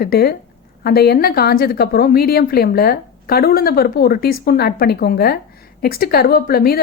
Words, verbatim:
விட்டுட்டு அந்த எண்ணெய் காஞ்சதுக்கப்புறம் மீடியம் ஃப்ளேமில் கடுகு உளுந்த பருப்பு ஒரு டீஸ்பூன் ஆட் பண்ணிக்கோங்க. நெக்ஸ்ட்டு கருவேப்பிலை மீத